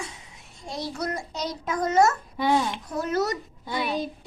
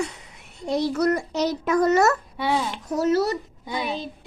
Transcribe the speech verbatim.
এইগুলো এইটা হলো হ্যাঁ হলুদ, হ্যাঁ।